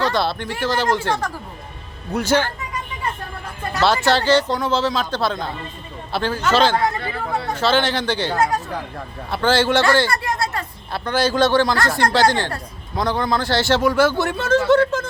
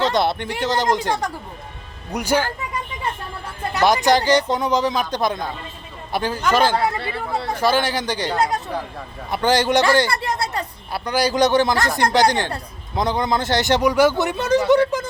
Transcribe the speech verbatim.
কথা, আপনি মিথ্যে কথা বলছেন। বলছে বাচ্চাকে কোনোভাবে মারতে পারে না। আপনি সরেন সরেন এখান থেকে। আপনারা এগুলা করে আপনারা এগুলা করে মানুষের সিম্প্যাথি নেন, মনে করেন মানুষ এসে বলবে গরিব মানুষ গরিব মানুষ।